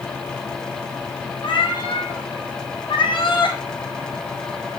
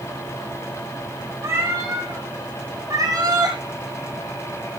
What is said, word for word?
(no speech)